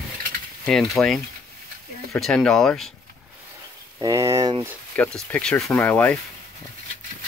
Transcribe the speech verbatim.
hand plane for ten dollars. And got this picture for my wife.